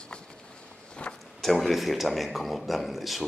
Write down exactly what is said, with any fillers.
Tengo que decir también, como um, su